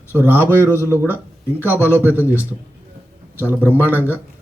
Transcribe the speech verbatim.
So రాబోయే రోజుల్లో కూడా ఇంకా బలోపేతం చేస్తాం చాలా బ్రహ్మాండంగా.